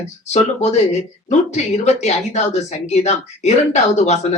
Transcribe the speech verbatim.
சொல்லும் போது நூற்றி இருபத்தி ஐந்தாவது சங்கீதம் இரண்டாவது வசனம்